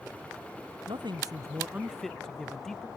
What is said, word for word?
Nothing seems more unfit to give a deeper